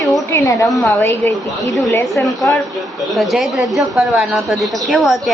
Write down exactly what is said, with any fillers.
ઉઠીને રમવા વહી ગઈ હતી. કીધું લેસન કર તો જયદ્રથ જો કરવા નહોતો દેતો. કેવો અત્યારે